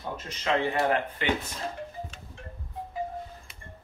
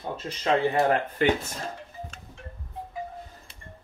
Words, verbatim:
I'll just show you how that fits.